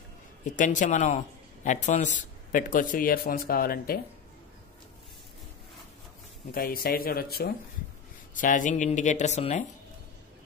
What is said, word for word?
ఇక్కడి నుంచే మనం హెడ్ ఫోన్స్ పెట్టుకోవచ్చు, ఇయర్ ఫోన్స్ కావాలంటే. ఇంకా ఈ సైడ్ చూడొచ్చు ఛార్జింగ్ ఇండికేటర్స్ ఉన్నాయి.